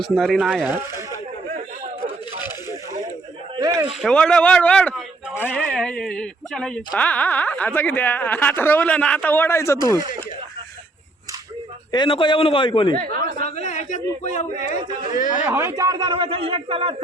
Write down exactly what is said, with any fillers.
उसणारी नाही आहे वड वड वड हा हा आता किती आता रवलं ना आता ओढायचं तू ए नको येऊ नको कोणी